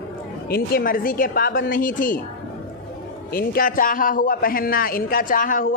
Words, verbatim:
इनकी मर्जी के पाबंद नहीं थी। इनका चाहा हुआ पहनना, इनका चाहा हुआ